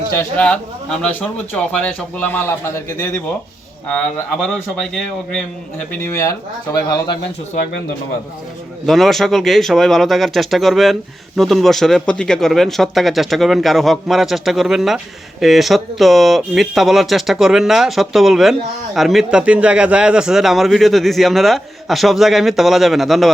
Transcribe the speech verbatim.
শেষ রাত আমরা সর্বোচ্চ অফারে সবগুলা মাল আপনাদেরকে দিয়ে দিব। আর আবারও সবাইকে অগ্রিম হ্যাপি নিউ ইয়ার। সবাই ভালো থাকবেন, সুস্থ থাকবেন। ধন্যবাদ ধন্যবাদ সকলকেই। সবাই ভালো থাকার চেষ্টা করবেন, নতুন বছরে প্রতিজ্ঞা করবেন, সৎ থাকার চেষ্টা করবেন, কারো হক মারার চেষ্টা করবেন না, সত্য মিথ্যা বলার চেষ্টা করবেন না, সত্য বলবেন। আর মিথ্যা তিন জায়গায় যায় আছে, যেটা আমার ভিডিওতে দিছি আপনারা, আর সব জায়গায় মিথ্যা বলা যাবে না। ধন্যবাদ।